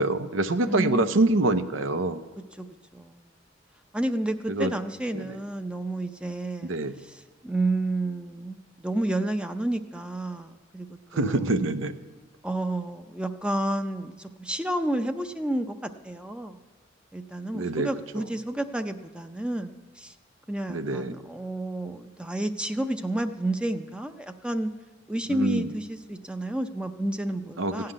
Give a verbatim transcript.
그러니까 속였다기보다 숨긴 거니까요. 그쵸, 그쵸. 아니 근데 그때 그래서 네네. 당시에는 너무 이제 네. 음 너무 연락이 안 오니까 그리고 또 네네네. 어 약간 쪼끔 실험을 해 보신 것 같아요. 일단은 뭐 네네. 속였 굳이 그쵸. 속였다기보다는 그냥 약간 네네. '어 나의 직업이 정말 문제인가?' 약간 의심이 드실 음. 수 있잖아요. '정말 문제는 어 뭘까?' 그쵸.